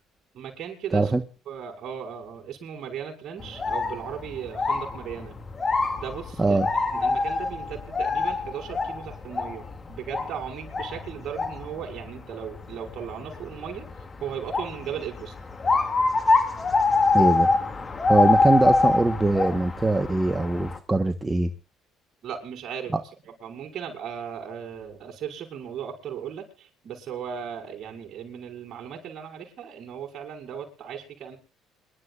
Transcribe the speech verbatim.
مكان كده تعرف اسمه انت؟ اه اه آه، اسمه ماريانا ترنش او بالعربي خندق ماريانا. ده بص، اه. المكان ده بيمتد تقريبا حداشر كيلو تحت المية، بجد عميق بشكل لدرجة ان هو يعني انت لو لو طلعناه فوق المية هو هيبقى اطول من جبل ايفرست. ايه ده؟ هو المكان ده اصلا قرب منطقة ايه او في قارة ايه؟ لا مش عارف اه. بصراحة، ممكن ابقى آه، اسيرش في الموضوع اكتر واقول لك. بس هو يعني من المعلومات اللي انا عارفها ان هو فعلا دوت عايش فيه كائن